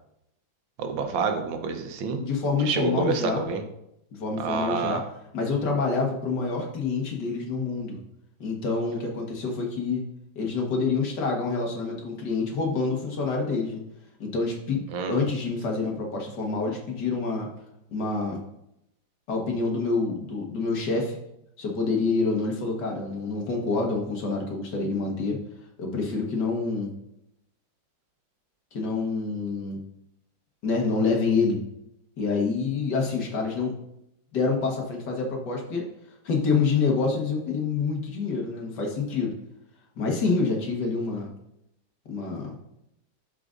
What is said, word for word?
alguma vaga, alguma coisa assim? De forma Tu chegou a informal conversar com já, alguém? de forma informal já, Ah, mas eu trabalhava para o maior cliente deles no mundo. Então, o que aconteceu foi que eles não poderiam estragar um relacionamento com o cliente roubando o funcionário deles, né? Então, eles, pe- antes hum, de me fazerem a proposta formal, eles pediram uma, uma, a opinião do meu, do, do meu chefe, se eu poderia ir ou não. Ele falou, cara, não, não concordo, é um funcionário que eu gostaria de manter. Eu prefiro que não, que não, né, não levem ele. E aí, assim, os caras não deram um passo à frente fazer a proposta, porque em termos de negócio eles iam perder muito dinheiro, né? Não faz sentido. Mas sim, eu já tive ali uma, uma,